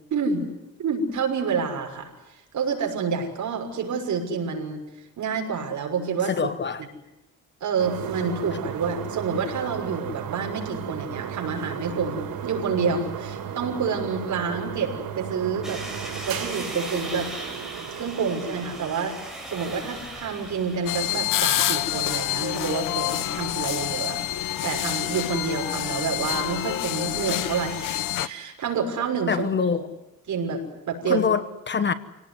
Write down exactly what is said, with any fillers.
เท่ามีเวลาค่ะก็คือแต่ส่วนใหญ่ก็คิดว่าซื้อกินมันง่ายกว่าแล้วโบคิดว่าสะดวกกว่าเออมันถูกกว่าด้วยสมมติว่าถ้าเราอยู่แบบบ้านไม่กี่คนอย่างเงี้ยทำอาหารไม่คุ้มอยู่คนเดียวต้องเปลืองล้างเก็บไปซื้อแบบวัตถุดิบไปซื้อแบบเครื่องปรุงใช่ไหมคะแต่ว่าสมมติว่าถ้าทำกินกันแบบแบบสามสี่คนอะไรเงี้ยหรือว่าทำอะไรเยอะแต่ทำอยู่คนเดียวทำแล้วแบบว่าไม่ค่อยเป็นเหนื่อยเท่าไหร่ทำกับข้าวหนึ่งแบบชั่วโมงกินแบบแบบเดียวคุณโบถนัด